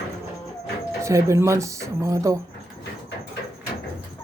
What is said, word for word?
seven months ang mga to.